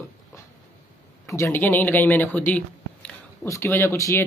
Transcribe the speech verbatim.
झंडियाँ नहीं लगाई मैंने खुद ही, उसकी वजह कुछ ये